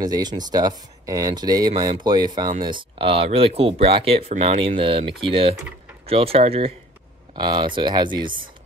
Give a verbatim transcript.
organization stuff, and today my employee found this uh, really cool bracket for mounting the Makita drill charger. Uh, so it has these